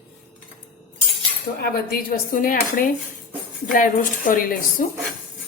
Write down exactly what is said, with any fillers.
તો આ બધી જ વસ્તુને આપણે ડ્રાય રોસ્ટ કરી લઈશું।